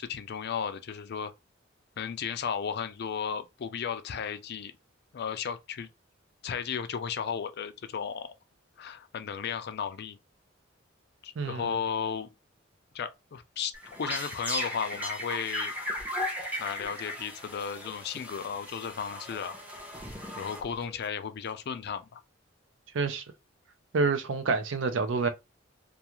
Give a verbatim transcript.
这挺重要的，就是说能减少我很多不必要的猜忌，呃，消去猜忌就会消耗我的这种能量和脑力。嗯、然后，这样互相是朋友的话，我们还会啊了解彼此的这种性格啊、做事方式啊，然后沟通起来也会比较顺畅吧。确实，就是从感性的角度来